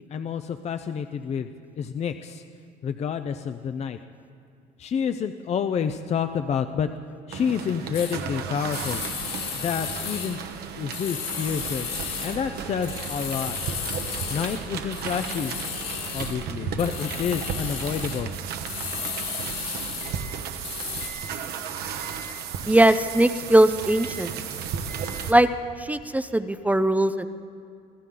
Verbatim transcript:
I'm also fascinated with is Nyx, the goddess of the night. She isn't always talked about, but she is incredibly powerful. That even Zeus fears her, and that says a lot. Night isn't flashy, obviously, but it is unavoidable. Yet Nyx feels ancient, like she existed before rules and